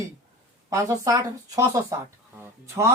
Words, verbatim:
पाँच सौ साठ छह सौ साठ